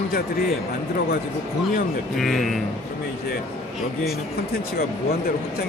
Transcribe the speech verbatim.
자들이 만들어가지고 공유한 맵이에요. 음. 그러면 이제 여기에는 콘텐츠가 무한대로 확장이